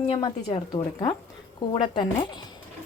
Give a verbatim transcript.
കുഞ്ഞമത്തി ചേർത്ത് കൊടുക്കാം. കൂടെ തന്നെ